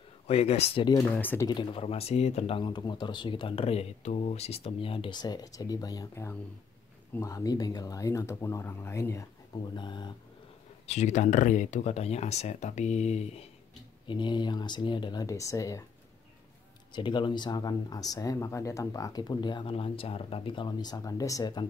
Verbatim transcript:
Oh ya guys, jadi ada sedikit informasi tentang untuk motor Suzuki Thunder, yaitu sistemnya D C. Jadi banyak yang memahami bengkel lain ataupun orang lain ya pengguna Suzuki Thunder yaitu katanya A C, tapi ini yang aslinya adalah D C ya. Jadi kalau misalkan A C maka dia tanpa aki pun dia akan lancar, tapi kalau misalkan D C tanpa